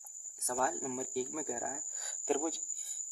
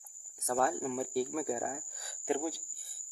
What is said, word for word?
सवाल नंबर एक में कह रहा है त्रिभुज